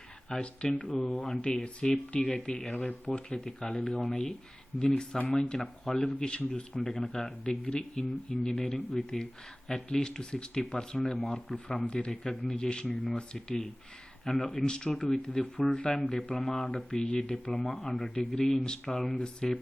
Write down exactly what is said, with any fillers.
Assistant అంటే సేఫ్టీగా అయితే ఇరవై పోస్టులు అయితే ఖాళీలుగా ఉన్నాయి. దీనికి సంబంధించిన క్వాలిఫికేషన్ చూసుకుంటే కనుక degree in engineering with at least sixty percent మార్కులు from the recognition university and institute with the full-time diploma and P G diploma and degree installing the safe